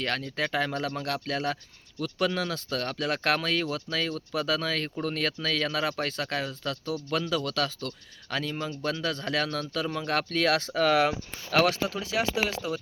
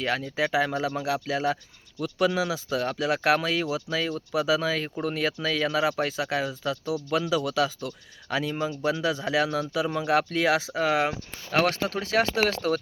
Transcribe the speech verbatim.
आणि त्या टायमाला मग आपल्याला उत्पन्न नसतं, आपल्याला कामही होत नाही, उत्पादनं इकडून येत नाही, येणारा पैसा काय होता तो बंद होत असतो. आणि मग बंद झाल्यानंतर मग आपली अस अवस्था थोडीशी अस्तव्यस्त होते.